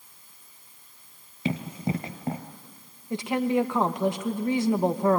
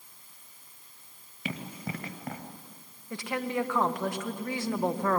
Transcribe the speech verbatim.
It can be accomplished with reasonable thoroughness.